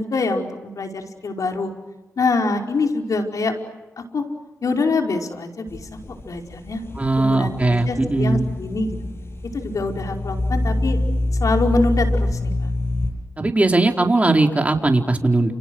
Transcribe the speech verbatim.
Juga ya untuk belajar skill baru. Nah, ini juga kayak aku, "Ya udahlah besok aja bisa kok belajarnya, tunggu Oh, nanti oke, aja siang mhm. segini," gitu. Itu juga udah aku lakukan tapi selalu menunda terus nih, Kak. Tapi biasanya kamu lari ke apa nih pas menunda?